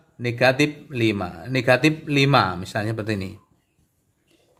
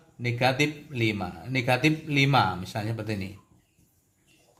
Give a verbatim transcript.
negatif lima. Negatif lima misalnya seperti ini.